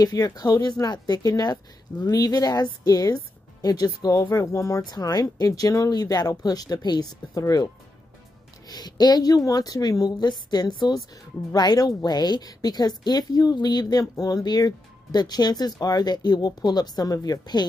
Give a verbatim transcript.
If your coat is not thick enough, leave it as is and just go over it one more time, and generally that'll push the paste through. And you want to remove the stencils right away, because if you leave them on there, the chances are that it will pull up some of your paint.